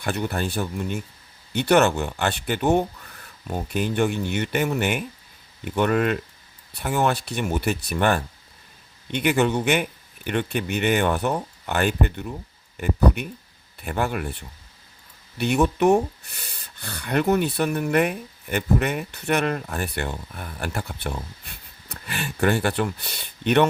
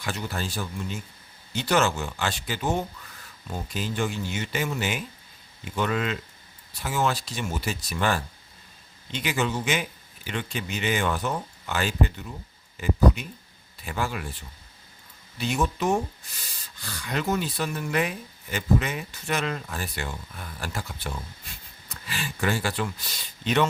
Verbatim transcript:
가지고 다니시는 분이 있더라고요. 아쉽게도 뭐 개인적인 이유 때문에 이거를 상용화 시키진 못했지만, 이게 결국에 이렇게 미래에 와서 아이패드로 애플이 대박을 내죠. 근데 이것도 알고는 있었는데 애플에 투자를 안 했어요. 아, 안타깝죠. 그러니까 좀 이런